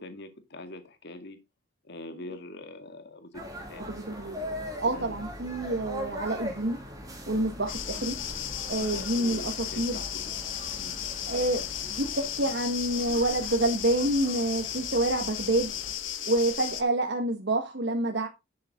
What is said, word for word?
تانية كنت عايزة تحكيها لي آآ غير وزير الأعلام؟ آه طبعًا في علاء الدين والمصباح السحري، آآ دي من الأساطير. آآ دي بتحكي عن ولد غلبان في شوارع بغداد وفجأة لقى مصباح ولمّا دع